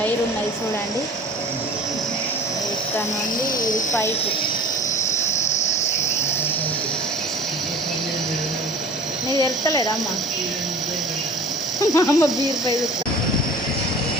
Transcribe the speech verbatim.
Wire ఉన్నాయి చూడండి, ఇక్కడ నుండి ఇది పైపు. నీకు తెలుస్తలేదా అమ్మ? మా అమ్మ బీర్ పై